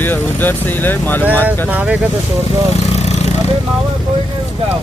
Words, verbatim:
उधर से ही मालूमात कर मावे का तो छोड़ दो। अबे मावा कोई नहीं उठाओ।